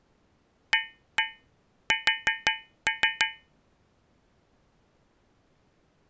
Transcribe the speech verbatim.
(no speech)